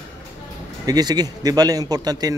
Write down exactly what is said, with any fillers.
Sige, sige. Di bali, importante